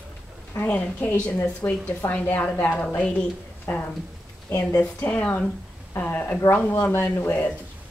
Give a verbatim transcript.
I had an occasion this week to find out about a lady um, in this town, uh, a grown woman with